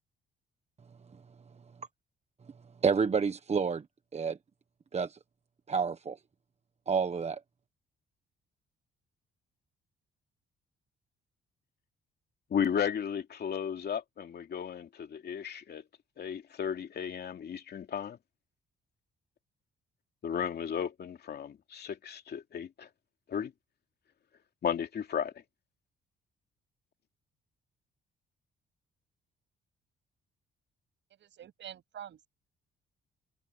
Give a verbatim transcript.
Everybody's floored. It that's powerful. All of that. We regularly close up and we go into the ish at eight thirty a.m. Eastern Time. The room is open from six to eight thirty, Monday through Friday. It is open from